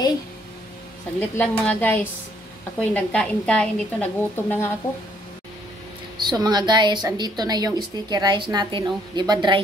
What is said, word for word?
Okay, saglit lang mga guys. Ako yung nagkain-kain dito, nagutom na nga ako. So mga guys, andito na yung sticky rice natin, oh. Diba dry